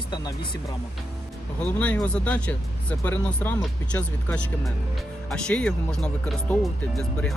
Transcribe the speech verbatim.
на вісім рамок. Головна його задача – це перенос рамок під час відкачки меду, а ще його можна використовувати для зберігання